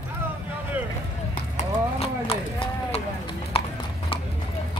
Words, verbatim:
Oh, my God.